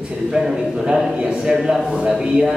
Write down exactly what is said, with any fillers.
el plano electoral y hacerla por la vía